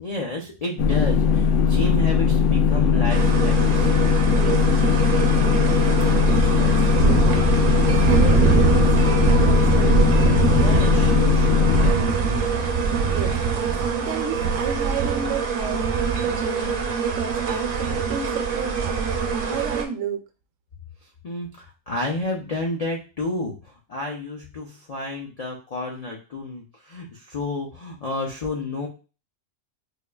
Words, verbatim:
Yes, it does. Gym habits become life habits. Yes, you should. Yes, uh, sometimes I hide in the corner of the gym because I feel insecure about how I look. Mm, I have done that too. I used to find the corner to show uh, show no